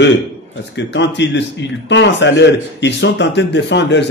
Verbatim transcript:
eux. Parce que quand ils, ils pensent à leur, ils sont en train de défendre leurs